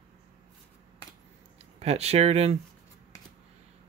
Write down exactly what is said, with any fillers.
Pat Sheridan,